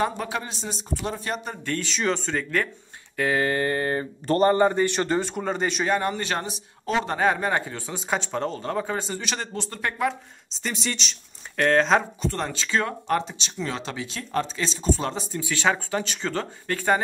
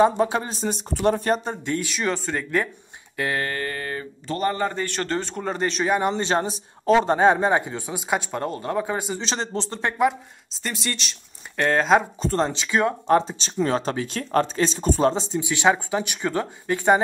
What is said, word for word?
bakabilirsiniz. Kutuların fiyatları değişiyor sürekli. E, dolarlar değişiyor, döviz kurları değişiyor. Yani anlayacağınız, oradan eğer merak ediyorsanız kaç para olduğuna bakabilirsiniz. üç adet booster pack var. Steam Siege e, her kutudan çıkıyor. Artık çıkmıyor tabii ki. Artık eski kutularda Steam Siege her kutudan çıkıyordu. Ve iki tane